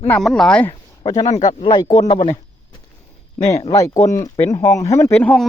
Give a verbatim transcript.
น้ำมันหลายเพราะฉะนั้นก็ไล่ก้นนะบ่เนี่ยนี่ไล่ก้นเป็นห้องให้มันเป็นห้อง